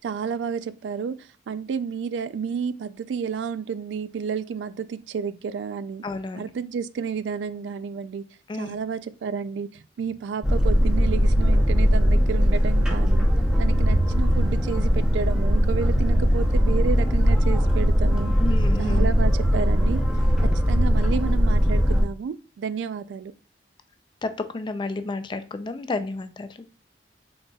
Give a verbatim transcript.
చాలా బాగా చెప్పారు. అంటే మీరే మీ పద్ధతి ఎలా ఉంటుంది పిల్లలకి మద్దతిచ్చే దగ్గర గాని, అవునవును. అర్థం చేసుకునే విధానం గానివ్వండి, హ్మ్. చాలా బా చెప్పారండి. మీ పాప పొద్దున్నే లెగిసిన వెంటనే తన దగ్గర ఉండటం కానీ, తనకి నచ్చిన ఫుడ్ చేసి పెట్టడము, ఒకవేళ తినకపోతే వేరే రకంగా చేసి పెడతాము. హ్మ్. హ్మ్. చాలా బా చెప్పారండి. ఖచ్చితంగా మళ్ళీ మనం మాట్లాడుకుందాము. ధన్యవాదాలు. తప్పకుండా మళ్ళీ మాట్లాడుకుందాం. ధన్యవాదాలు.